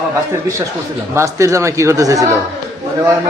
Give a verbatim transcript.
বাস্তির বিশ্বাস করছিলাম। বাস্তির জামাই কি করতে চাইছিল?